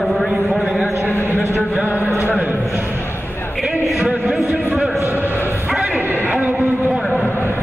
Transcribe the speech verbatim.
Referee for the action, Mister Don Turnage. Introducing first, fighting out of the blue corner.